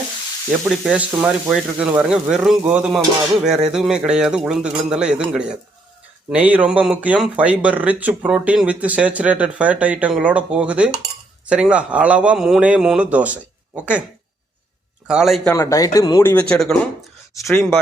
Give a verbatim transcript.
எப்படி பேஸ்ட் மாதிரி போயிட்டுருக்குன்னு பாருங்கள். வெறும் கோதுமை மாவு, வேறு எதுவுமே கிடையாது. உளுந்து கிழுந்தெல்லாம் எதுவும் கிடையாது. நெய் ரொம்ப முக்கியம். Fibre rich protein with saturated fat ஐட்டங்களோட போகுது. சரிங்களா? அளவாக மூணே மூணு தோசை. ஓகே, காலைக்கான டயட்டு மூடி வச்சு எடுக்கணும். ஸ்ட்ரீம்